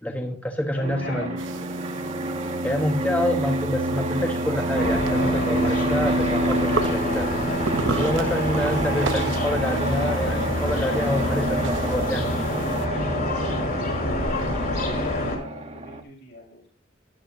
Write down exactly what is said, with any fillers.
لكن كسكر نفسي ما عندوش. هي ممتعة بس ما بتمسكش كل حاجة، يعني انت ممكن تبقى ماشية تبقى حاطط في الشاشة. هو مثلا انت بتتفرج عليها يعني تتفرج عليها وتمارس المسارات يعني.